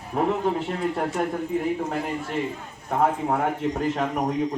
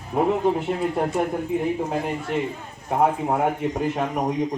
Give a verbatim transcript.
लोगों के विषय में चर्चा चलती रही तो मैंने इनसे कहा कि महाराज जी परेशान न होइए,